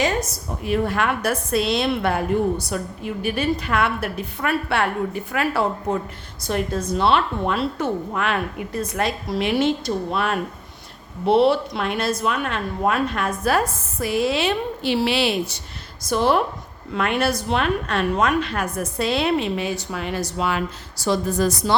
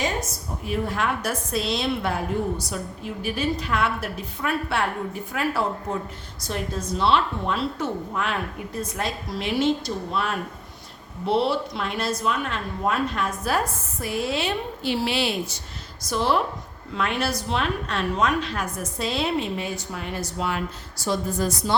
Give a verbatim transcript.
Yes, you have the same value. So you didn't have the different value, different output. So it is not one to one. It is like many to one. Both minus one and one has the same image. So minus one and one has the same image, minus one. So this is not